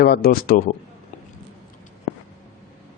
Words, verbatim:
धन्यवाद दोस्तों।